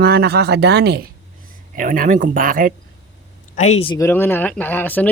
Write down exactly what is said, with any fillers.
mga nakakadani. Ewan namin kung bakit. Ay, siguro nga na, nakakasunod